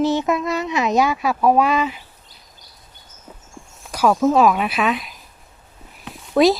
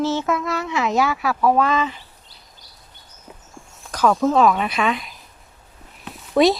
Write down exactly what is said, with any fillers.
นี่ค่อนข้างหายากค่ะเพราะว่าขอเพิ่งออกนะคะอุ๊ย